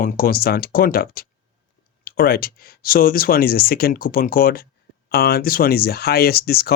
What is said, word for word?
on constant contact. All right, so this one is a second coupon code, and uh, this one is the highest discount